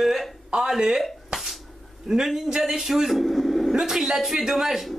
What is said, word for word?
Euh, allez, le ninja des choses. L'autre il l'a tué, dommage.